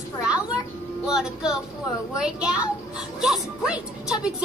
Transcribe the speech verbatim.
per hour. Want to go for a workout? Yes, great! Type